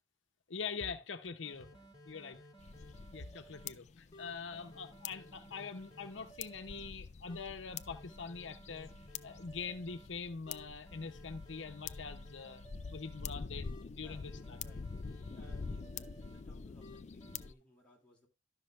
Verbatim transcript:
Yeah, yeah, Chocolate Hero. You're right. Yeah, Chocolate Hero. Um, uh, and uh, I am I've not seen any other uh, Pakistani actor uh, gain the fame uh, in his country as much as uh, Wahid Murad did during his time. Right. And uh, in the terms of obviously, Wahid Murad was the